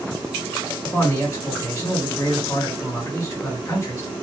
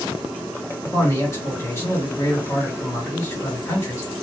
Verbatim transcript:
upon the exportation of the greater part of commodities to other countries,